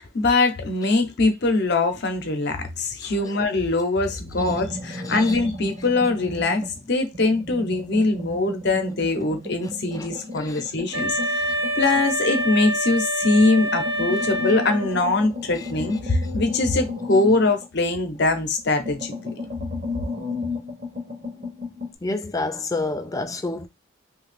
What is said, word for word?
but make people laugh and relax. Humor lowers guards, and when people are relaxed, they tend to reveal more than they would in serious conversations. Plus, it makes you seem approachable and non threatening, which is a core of playing them strategically. Yes, that's uh, that's so